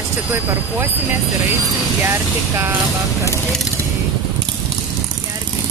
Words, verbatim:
Čia tuoj parkuosimės ir eisim gerti kavą.